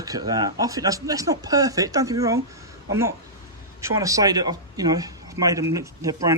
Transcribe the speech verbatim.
Look at that. I think that's that's not perfect. Don't get me wrong. I'm not trying to say that I've, you know, I've made them look they're brand